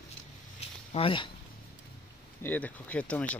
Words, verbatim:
आ जा। ये देखो खेतों में चल